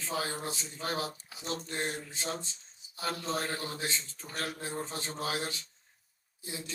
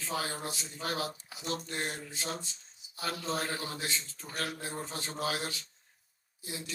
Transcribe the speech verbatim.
or not certify, but adopt the results and provide recommendations to help network function providers identify